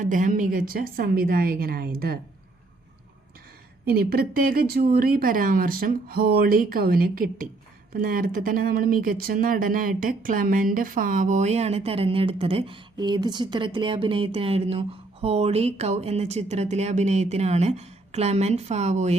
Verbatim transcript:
അദ്ദേഹം മികച്ച സംവിധായകനായത്. ഇനി പ്രത്യേക ജൂറി പരാമർശം ഹോളി കൗവിന് കിട്ടി. അപ്പോൾ നേരത്തെ തന്നെ നമ്മൾ മികച്ച നടനായിട്ട് ക്ലെമൻ്റ് ഫാവോയാണ് തിരഞ്ഞെടുത്തത്. ഏത് ചിത്രത്തിലെ അഭിനയത്തിനായിരുന്നു? ഹോളി കൗ എന്ന ചിത്രത്തിലെ അഭിനയത്തിനാണ് ക്ലെമൻ്റ് ഫാവോയെ